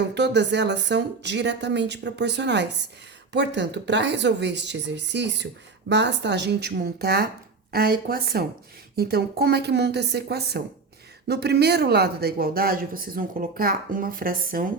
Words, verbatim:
Então, todas elas são diretamente proporcionais. Portanto, para resolver este exercício, basta a gente montar a equação. Então, como é que monta essa equação? No primeiro lado da igualdade, vocês vão colocar uma fração